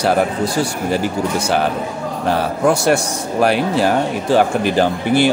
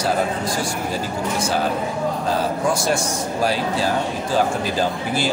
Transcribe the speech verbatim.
syarat khusus menjadi guru besar. Nah, proses lainnya itu akan didampingi